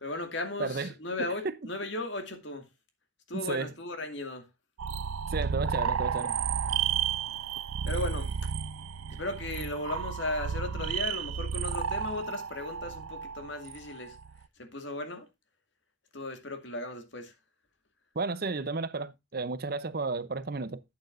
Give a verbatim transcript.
Pero bueno, quedamos nueve yo, ocho tú. Estuvo sí. bueno, estuvo reñido. Sí, estuvo chévere, estuvo chévere. Pero bueno, espero que lo volvamos a hacer otro día, a lo mejor con otro tema u otras preguntas un poquito más difíciles. Se puso bueno. Estuvo, espero que lo hagamos después. Bueno, sí, yo también espero. Eh, muchas gracias por, por estos minutos.